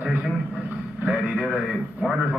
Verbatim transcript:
That he did a wonderful